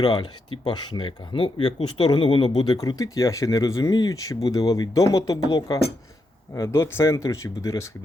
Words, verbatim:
Спіраль, типа шнека. Ну, в яку сторону воно буде крутити, я ще не розумію, чи буде валити до мотоблока, до центру, чи буде розхідати.